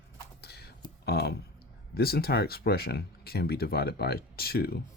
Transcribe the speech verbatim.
Um, this entire expression can be divided by two,